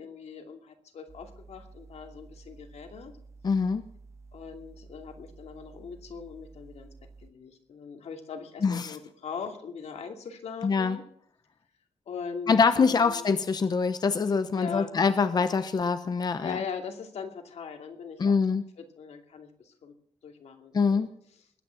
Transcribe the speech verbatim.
Irgendwie um halb zwölf aufgewacht und war so 'n bisschen gerädert Mhm. und, äh, habe mich dann aber noch umgezogen und mich dann wieder ins Bett gelegt. Und dann habe ich, glaube ich, erst mal so gebraucht, um wieder Ja. einzuschlafen. Man Und, darf nicht ähm aufstehen zwischendurch, das ist es. Man sollte Ja. einfach weiter schlafen, ja, Ja, ja. ja, das ist dann fatal. Dann bin ich auch Mhm. topfit und dann kann ich bis fünf durchmachen, so. Mhm.